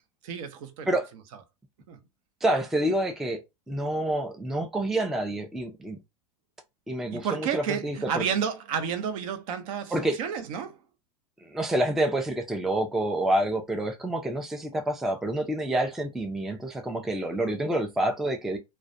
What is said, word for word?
Sí, es justo el Pero, próximo sábado. ¿sabes? Te digo de que no, no cogí a nadie y, y, y me ¿Y gustó por mucho qué? la ¿Qué? ofertita por- Habiendo, habiendo habido tantas porque, opciones, ¿no? no sé, la gente me puede decir que estoy loco o algo, pero es como que no sé si te ha pasado, pero uno tiene ya el sentimiento, o sea, como que el olor. Yo tengo el olfato de que